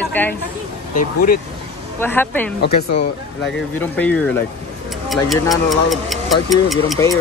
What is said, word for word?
Guys, they booted. What happened? Okay, so like if you don't pay your like, like you're not allowed to park here if you don't pay.